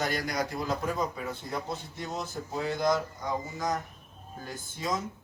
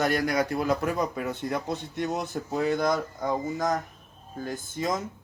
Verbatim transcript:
daría negativo la prueba, pero si da positivo se puede dar a una lesión